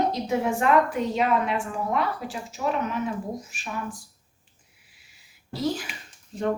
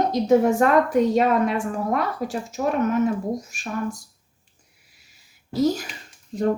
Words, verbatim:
І дов'язати я не змогла, хоча вчора в мене був шанс. І зробила.